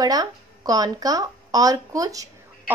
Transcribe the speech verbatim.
बड़ा कौन का और कुछ